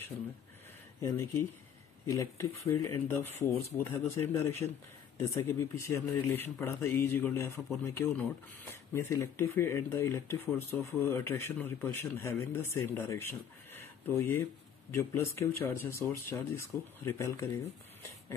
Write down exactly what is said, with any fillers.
में, यानी कि electric field and the force both have the same direction. जैसा कि अभी पीछे हमने रिलेशन पढ़ा था, E is equal to F upon में Q not, means electric field and the electric force of attraction और repulsion having the same direction. तो ये जो प्लस क्यू चार्ज है, सोर्स चार्ज, इसको रिपेल करेगा।